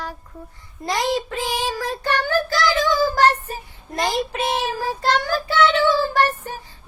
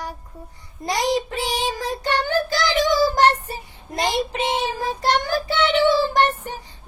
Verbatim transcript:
नहीं प्रेम कम करो बस, नहीं प्रेम कम करो बस।